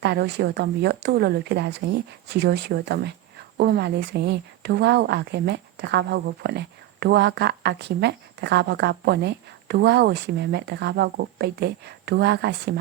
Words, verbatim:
တာတော့ရှိတော့ပြီးတော့သူ့လိုလိုဖြစ်တာဆိုရင်ရှိတော့ရှိတော့မယ်ဥပမာလေးဆိုရင်ဒုဝါကိုအာခဲမဲ့တကားပေါက်ကိုဖွင့်တယ်ဒုဝါကအာခိမဲ့တကားပေါက်ကပွင့်တယ်ဒုဝါကိုရှိမဲ့မဲ့တကားပေါက်ကိုပိတ်တယ်ဒုဝါကရှိ